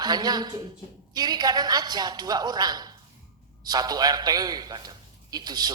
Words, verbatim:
hanya kiri kanan aja dua orang, satu R T kadang itu